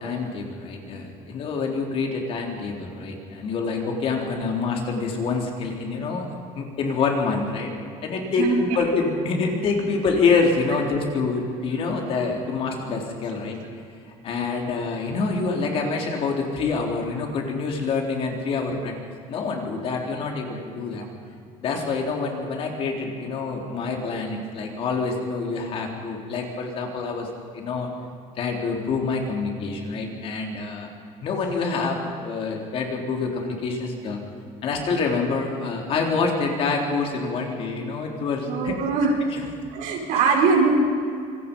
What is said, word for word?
timetable, right? Uh, you know, when you create a timetable, right, and you're like, okay, I'm gonna master this one skill in, you know, in one month, right? And it take people, it, it take people years, you know, just to, you know, the, to master that skill, right? And uh, you know, you are like I mentioned about the three hour, you know, continuous learning and three hour practice. No one do that. You're not able to do that. That's why, you know, when, when I created, you know, my plan, it's like always, you know, you have to, like for example, I was, you know, trying to improve my communication, right? And uh, you know, when you have uh, tried to improve your communication skill, and I still remember, uh, I watched the entire course in one day. You know, it was. Oh, are you